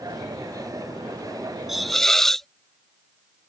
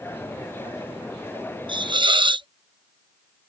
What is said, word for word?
(no speech)